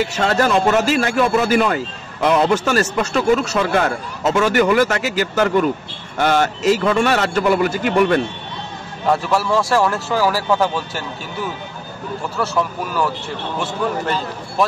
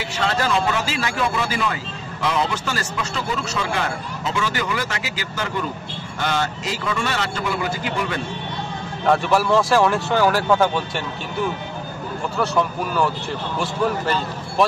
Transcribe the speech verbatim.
শাহজাহান অপরাধী নাকি অপরাধী নয় অবস্থান স্পষ্ট করুক সরকার, অপরাধী হলে তাকে গ্রেপ্তার করুক। এই ঘটনা রাজ্যপাল বলেছে, কি বলবেন? রাজ্যপাল মহাশয় অনেক সময় অনেক কথা বলছেন, কিন্তু কতটা সম্পূর্ণ হচ্ছে? পোস্টপোন